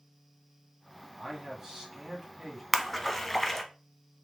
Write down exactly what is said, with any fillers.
I have scant patience.